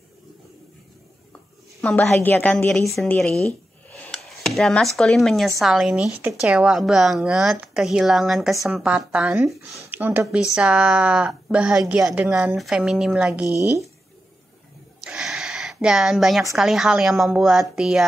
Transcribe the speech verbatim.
membahagiakan diri sendiri. Dan maskulin menyesal ini, kecewa banget, kehilangan kesempatan untuk bisa bahagia dengan feminim lagi. Dan banyak sekali hal yang membuat dia